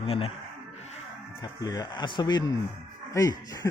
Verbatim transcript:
เงี้ยนะครับเรืออัศวินเฮ้ย